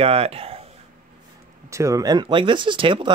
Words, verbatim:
got two of them, and like this is tabletop